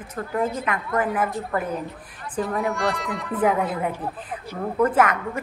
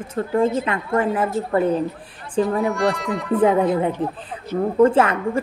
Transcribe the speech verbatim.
छोट है कि एनर्जी पड़े से मैंने बस जगह जगह की मुझे आगू